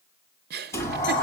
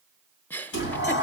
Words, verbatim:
(no speech)